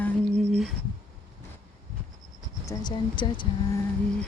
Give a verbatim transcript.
짜잔 짜잔.